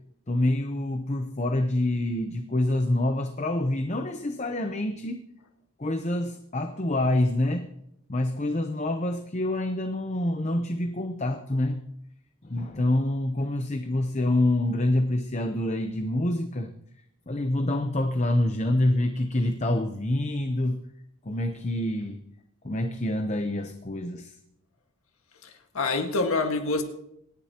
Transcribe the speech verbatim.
Tô meio por fora de, de coisas novas para ouvir. Não necessariamente coisas atuais, né? Mas coisas novas que eu ainda não, não tive contato, né? Então, como eu sei que você é um grande apreciador aí de música, falei, vou dar um toque lá no Jander, ver o que que ele tá ouvindo, como é que, como é que anda aí as coisas. Ah, então, meu amigo,